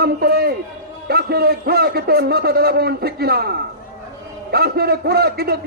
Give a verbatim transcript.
করে গাছের গোড়া কেটে মাথা জ্বালাবন ঠিক কিনা? গাছের গোড়া কেটে